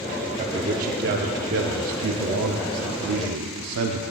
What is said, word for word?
After which he gathered together his people on his leading descendants.